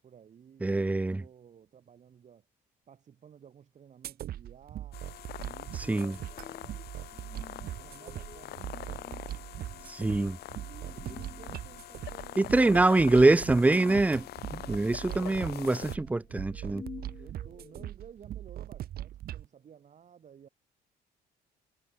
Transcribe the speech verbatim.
por aí. É... Estou trabalhando, de, participando de alguns treinamentos de I A. Sim. Sim. E treinar o inglês também, né? Isso também é bastante importante, né? Meu inglês já melhorou bastante, porque eu não sabia nada. E